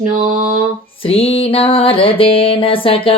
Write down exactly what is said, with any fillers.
श्रीनारदेन सक